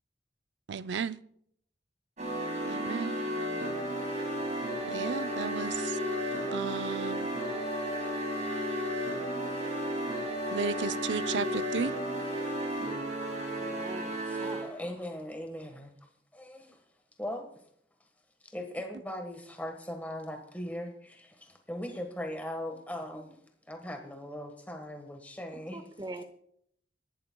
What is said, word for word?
Amen. Amen. Yeah, that was um, Leviticus two, chapter three. Amen. Amen. Well, if everybody's hearts and minds are clear, then we can pray out. Um, I'm having a little time with Shane. Okay.